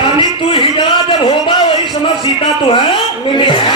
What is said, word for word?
तू ही जा जब होगा वही समझ सीता तो है